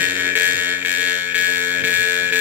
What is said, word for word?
(no speech)